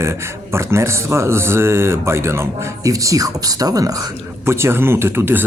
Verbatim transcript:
партнерства з Байденом. І в цих обставинах потягнути туди